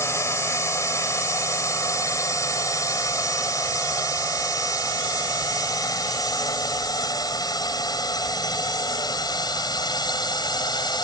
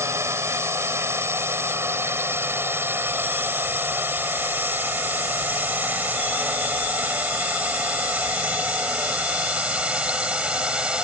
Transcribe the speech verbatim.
(no speech)